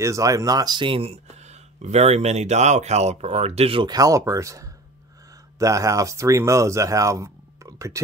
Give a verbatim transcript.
is I have not seen very many dial caliper or digital calipers that have three modes that have particular